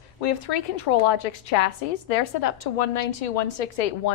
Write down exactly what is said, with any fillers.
We have three control objects chassis. They're set up to one nine two dot one six eight dot one